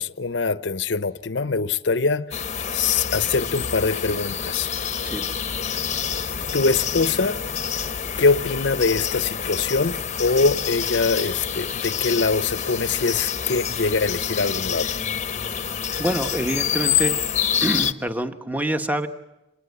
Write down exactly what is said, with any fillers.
una atención óptima, me gustaría s hacerte un par de preguntas. Sí. ¿Tu esposa qué opina de esta situación o ella, este, de qué lado se pone si es que llega a elegir algún lado? Bueno, evidentemente, perdón, como ella sabe